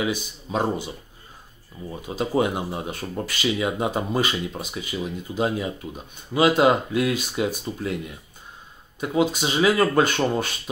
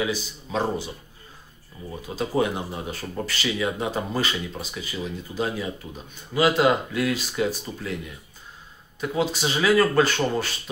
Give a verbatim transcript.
Морозов. Вот. Вот такое нам надо, чтобы вообще ни одна там мыша не проскочила ни туда, ни оттуда. Но это лирическое отступление. Так вот, к сожалению, к большому, что